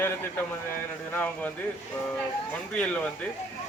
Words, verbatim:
வேலை திட்டம் என்னதுன்னா அவங்க வந்து மொன்றியலில் வந்து